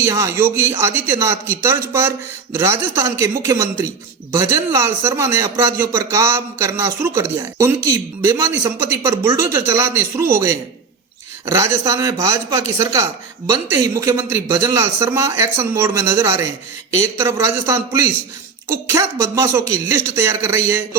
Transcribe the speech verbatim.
यहाँ योगी आदित्यनाथ की तर्ज पर राजस्थान के मुख्यमंत्री भजन लाल शर्मा ने अपराधियों पर काम करना शुरू कर दिया है। उनकी बेमानी संपत्ति पर बुलडोजर चलाने शुरू हो गए हैं। राजस्थान में भाजपा की सरकार बनते ही मुख्यमंत्री भजन लाल शर्मा एक्शन मोड में नजर आ रहे हैं। एक तरफ राजस्थान पुलिस कुख्यात बदमाशों की लिस्ट तैयार कर रही है, तो